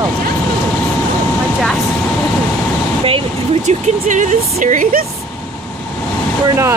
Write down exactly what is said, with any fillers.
My jazz. Babe, would you consider this serious? Or not?